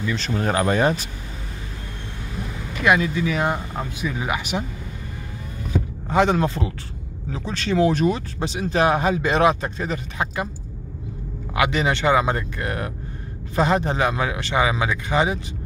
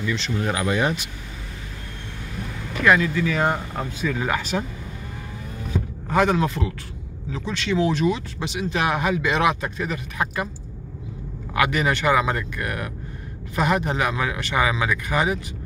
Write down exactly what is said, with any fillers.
يمشوا من غير عبايات. يعني الدنيا عم تصير للأحسن. هذا المفروض إنه كل شيء موجود، بس أنت هل بإرادتك تقدر تتحكم؟ عدينا شارع الملك فهد، هلا شارع الملك خالد.